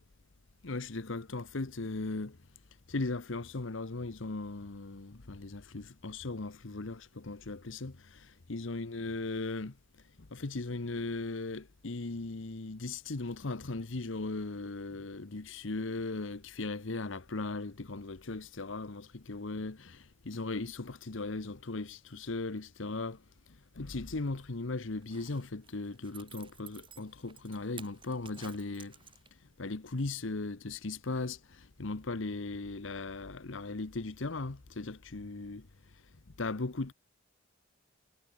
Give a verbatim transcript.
Ouais, je suis d'accord avec toi. En fait, euh, tu sais, les influenceurs, malheureusement, ils ont. Enfin, les influenceurs ou influvoleurs, je sais pas comment tu vas appeler ça. Ils ont une. euh, En fait, ils ont une. euh, Ils décident de montrer un train de vie, genre euh, luxueux, euh, qui fait rêver à la plage, avec des grandes voitures, et cetera. Montrer que, ouais, ils, ont, ré- ils sont partis de rien, ils ont tout réussi tout seuls, et cetera. En fait, tu sais, ils montrent une image biaisée en fait, de, de l'auto-entrepreneuriat. Ils montrent pas, on va dire, les, bah, les coulisses euh, de ce qui se passe. Ils montrent pas les, la, la réalité du terrain, hein. C'est-à-dire que tu as beaucoup